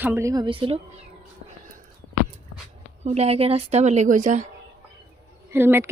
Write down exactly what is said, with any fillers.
খাম বুলি ভাবিছিলোঁ ওলাই আগে ৰাস্তা ফালে গৈ যা হেলমেট